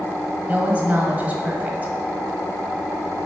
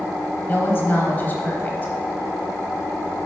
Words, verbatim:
No one's knowledge is perfect.